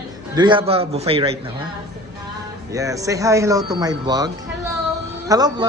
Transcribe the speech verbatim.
Do you have a buffet right now? Yeah. Say hi, hello to my vlog. Hello. Hello vlog.